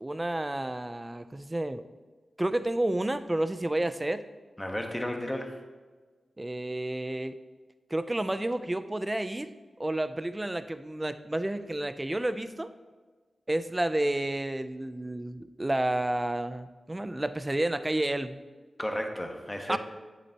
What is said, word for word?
Una, ¿qué se dice? Creo que tengo una, pero no sé si vaya a ser. A ver, tírale, tírale. Eh, creo que lo más viejo que yo podría ir, o la película en la que la más vieja que en la que yo lo he visto, es la de la, ¿cómo se llama? La pesadilla en la calle El. Correcto, ese.